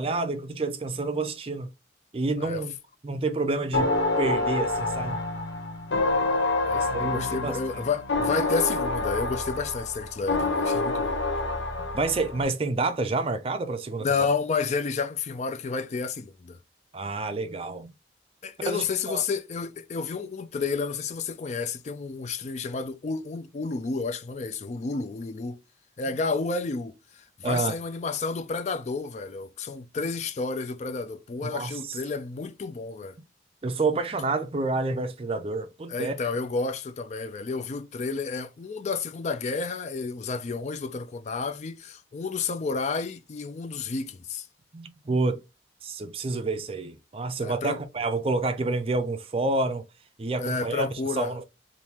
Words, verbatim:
Olhada, enquanto eu estiver descansando, eu vou assistindo. E É, não, f- não tem problema de perder, assim, sabe? Esse daí eu eu gostei gostei. ba- eu- bastante. vai, vai ter a segunda. Eu gostei bastante de Secret Lair também. Achei muito bom. Vai ser, mas tem data já marcada para a segunda temporada? Não, mas eles já confirmaram que vai ter a segunda. Ah, legal. Eu Cara, não deixa eu sei te se falar. você. Eu, eu vi um, um trailer, não sei se você conhece. Tem um, um stream chamado U- U- Ululu, eu acho que o nome é esse. Ululu, Ululu. É H U L U. Vai sair Ah, uma animação do Predador, velho. Que são três histórias do Predador. Porra, eu achei o nossa. trailer muito bom, velho. Eu sou apaixonado por Alien versus Predador. É, Puta, é. então, eu gosto também, velho. Eu vi o trailer, é um da Segunda Guerra, é, os aviões lutando com nave, um do samurai e um dos vikings. Putz, eu preciso ver isso aí. Nossa, eu vou É, até pro- acompanhar. Vou colocar aqui para ver algum fórum e ir é, acompanhando, deixar salvo procura. no.